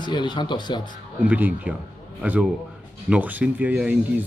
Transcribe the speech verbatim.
Ehrlich, Hand aufs Herz. Unbedingt, ja. Also noch sind wir ja in, dies,